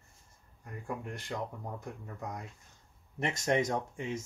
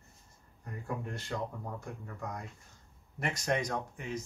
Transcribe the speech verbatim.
and you come to the shop and want to put it in their bag. Next size up is